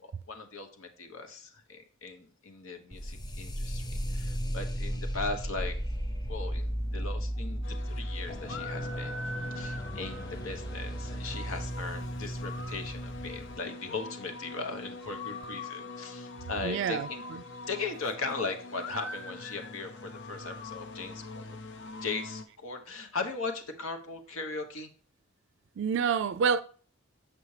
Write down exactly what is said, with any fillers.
one of the ultimate divas in, in the music industry. But in the past, like, well, in the last in the three years that she has been in the business, she has earned this reputation of being like the ultimate diva, and for good reason. Uh, Yeah. taking taking into account like what happened when she appeared for the first episode of James Corden. James Corden. Have you watched the Carpool Karaoke? No. Well,